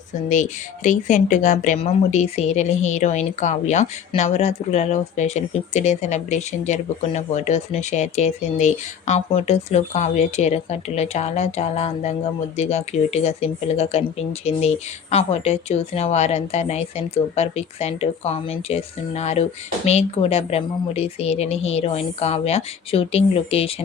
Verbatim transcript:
వస్తుంది. రీసెంట్గా Brahmamudi serial heroine Kavya నవరాత్రులలో స్పెషల్ ఫిఫ్త్ డే సెలబ్రేషన్ జరుపుకున్న ఫొటోస్ను షేర్ చేసింది. ఆ ఫొటోస్లో కావ్య చీరకట్టులో చాలా చాలా అందంగా, ముద్దుగా, క్యూట్గా, సింపుల్గా కనిపించింది. ఆ ఫొటోస్ చూసిన వారంతా నైస్ అండ్ సూపర్ పిక్స్ అంటూ కామెంట్ చేస్తున్నారు. మీకు కూడా Brahmamudi serial heroine Kavya shooting location